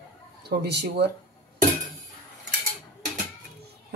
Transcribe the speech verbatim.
थोडीशी वर